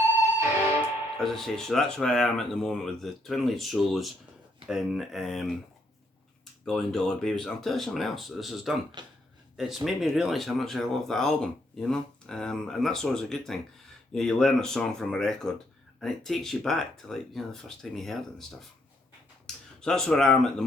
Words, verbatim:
As I say, so that's where I am at the moment with the twin lead solos in um, Billion Dollar Babies. I'll tell you something else that this has done. It's made me realise how much I love the album, you know, um, and that's always a good thing. You know, you learn a song from a record and it takes you back to, like, you know, the first time you heard it and stuff. So that's where I am at the moment.